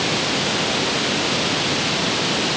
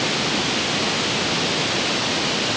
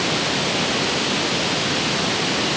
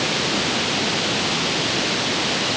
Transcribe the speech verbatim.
(no speech)